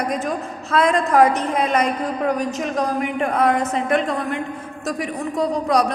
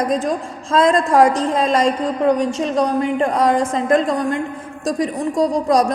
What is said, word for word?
आगे जो higher authority है लाइक प्रोविंशियल गवर्नमेंट और सेंट्रल गवर्नमेंट, तो फिर उनको वो प्रॉब्लम